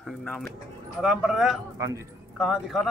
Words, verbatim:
नाम आराम पड़ रहा है। हाँ जी। कहाँ दिखाना?